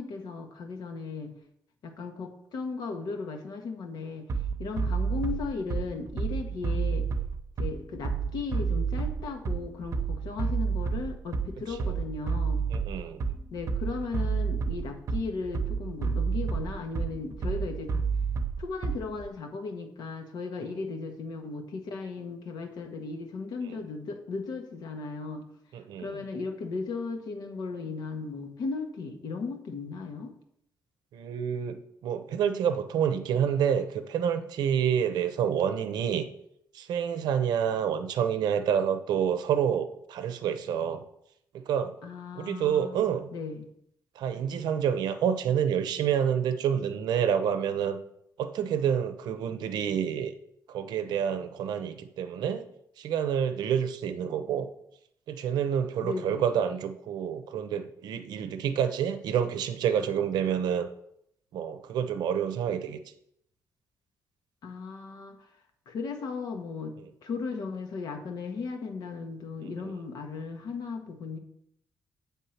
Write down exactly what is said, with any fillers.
께서 가기 전에 약간 걱정과 우려를 말씀하신 건데, 이런 관공서 일은 일에 비해 이제 그 납기일이 좀 짧다고 그런 걱정하시는 거를 얼핏 그치. 들었거든요. 응, 응. 네, 그러면은 이 납기일을 조금 뭐 넘기거나 아니면은 저희가 이제 초반에 들어가는 작업이니까 저희가 일이 늦어지면 뭐 디자인 개발자들이 일이 점점 더 응, 늦어, 늦어지잖아요. 응, 응. 그러면은 이렇게 늦어지는 걸로 인한 뭐 페널티 이런 것도 있나요? 그, 뭐, 페널티가 보통은 있긴 한데, 그 페널티에 대해서 원인이 수행사냐, 원청이냐에 따라서 또 서로 다를 수가 있어. 그러니까, 우리도, 아, 응, 네. 다 인지상정이야. 어, 쟤는 열심히 하는데 좀 늦네라고 하면은 어떻게든 그분들이 거기에 대한 권한이 있기 때문에 시간을 늘려줄 수 있는 거고. 근데 쟤네는 별로 네네. 결과도 안 좋고 그런데 일, 일 늦기까지 이런 괘씸죄가 적용되면은 뭐 그건 좀 어려운 상황이 되겠지. 아, 그래서 뭐 음, 조를 정해서 야근을 해야 된다는 둥 음, 음. 이런 말을 하나 보군요.